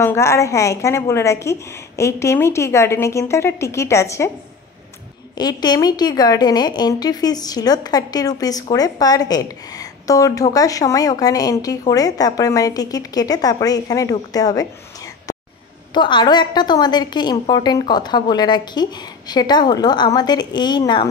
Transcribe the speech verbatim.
গঙ্গা। আর হ্যাঁ, এখানে বলে রাখি এই টেমি টি গার্ডেনে কিন্তু একটা টিকিট আছে। এই টেমি টি গার্ডেনে এন্ট্রি ফিস ছিল থার্টি রুপিস করে পার হেড। তো ঢোকার সময় ওখানে এন্ট্রি করে তারপরে মানে টিকিট কেটে তারপরে এখানে ঢুকতে হবে। তো আরও একটা তোমাদেরকে ইম্পর্টেন্ট কথা বলে রাখি, সেটা হলো আমাদের এই নাম